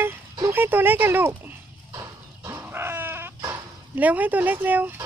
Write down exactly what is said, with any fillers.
ลูกให้ตัวเล็กกันลูกเร็วให้ตัวเล็กเร็ว